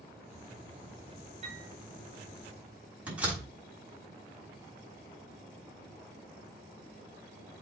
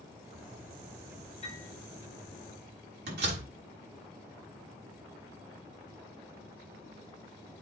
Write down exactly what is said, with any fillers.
(no speech)